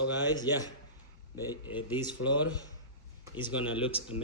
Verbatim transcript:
So guys, yeah, this floor is gonna look amazing.